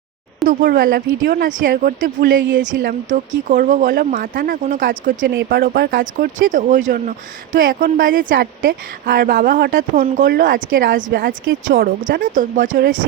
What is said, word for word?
দুপুরবেলা ভিডিও না শেয়ার করতে ভুলে গিয়েছিলাম, তো কি করব বলো, মাথা না কোনো কাজ করছে না, এপার ওপার কাজ করছি তো ওই জন্য। তো এখন বাজে চারটে, আর বাবা হঠাৎ ফোন করলো আজকে আসবে, আজকে চড়ক জানো তো, বছরের